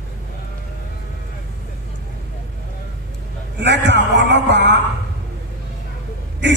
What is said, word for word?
lẹ́ka àwọn ọlọ́pàá.